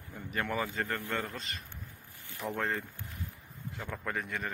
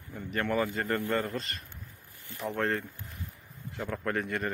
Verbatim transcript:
Демалған жерлердің бәрі қырш. Тал байлайтын, жапырақ байлайтын жерлер.